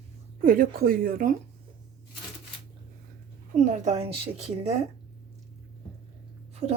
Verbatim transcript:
böyle koyuyorum. Bunları da aynı şekilde